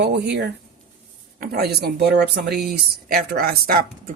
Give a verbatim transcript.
bowl here. I'm probably just going to butter up some of these after I stop